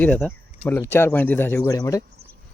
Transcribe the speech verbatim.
દીધા હતા, મતલબ ચાર પાંચ દીધા છે ઉગાડ્યા માટે.